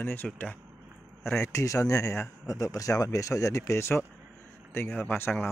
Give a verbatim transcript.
Ini sudah ready soundnya ya untuk persiapan besok, jadi besok tinggal pasang lampu.